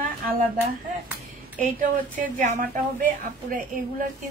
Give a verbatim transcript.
আলাদা। হ্যাঁ, এইটা হচ্ছে জামাটা হবে আপুরা এগুলা